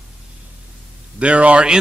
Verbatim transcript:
There are